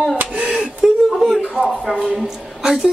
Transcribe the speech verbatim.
I'll be a cop, felon. I think